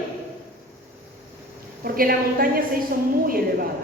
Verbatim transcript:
porque la montaña se hizo muy elevada.